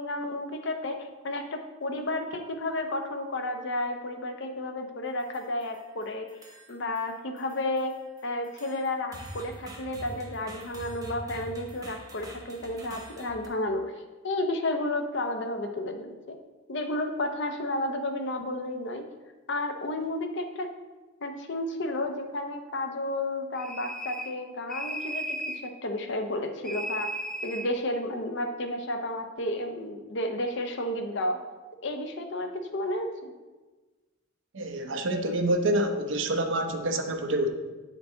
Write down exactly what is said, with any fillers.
মুভিটাতে মানে একটা পরিবারকে কিভাবে গঠন করা যায়, পরিবারকে কিভাবে ধরে রাখা যায় এক করে, বা কিভাবে আহ, ছেলেরা রাগ করে থাকলে তাদের রাগ ভাঙানো, বা ফ্যামিলিতেও রাগ করে থাকলে তাদের রাগ রাগ ভাঙানো, এই বিষয়গুলো একটু আলাদাভাবে তুলে ধরেছে, যেগুলোর কথা আসলে আলাদাভাবে না বললেই নয়। আর ওই মুভিতে একটা সিন ছিল যেখানে কাজল তার বাচ্চাকে গান রিলেটেড কিছু একটা বিষয় বলেছিল, বা ওই যে দেশের মা- মাতৃভাষা বা মাতৃ উম, দে- দেশের সঙ্গীত গাওয়া। এই বিষয়ে তোমার কিছু মনে আছে? হ্যাঁ, আসলে তুমি বলতে না ওই দৃশ্যটা আমার চোখের সামনে ফুটে উঠছে।